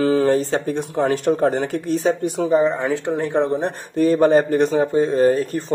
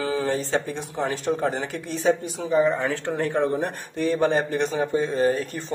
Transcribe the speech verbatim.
इस एप्लीकेशन को अनइंस्टॉल कर देना, क्योंकि इस एप्लीकेशन को अगर अनइंस्टॉल नहीं करोगे ना तो ये वाला एप्लीकेशन आपको एक ही